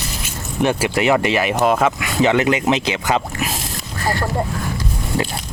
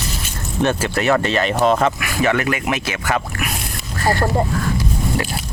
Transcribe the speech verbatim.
เลือกเก็บแต่ยอดใหญ่ๆพอครับยอดเล็กๆไม่เก็บครับขายคนด้วย